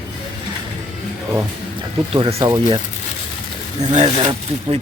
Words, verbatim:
О, а тут теж сало є. Не знаю, зараз тут